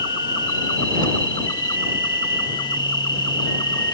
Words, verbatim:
(no speech)